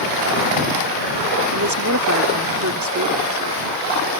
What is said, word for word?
It is mortifying to have to go to school.